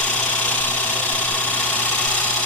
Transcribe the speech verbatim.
(no speech)